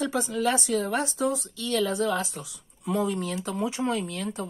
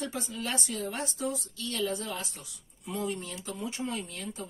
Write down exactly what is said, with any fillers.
el, el ácido de bastos y el as de bastos. Movimiento, mucho movimiento.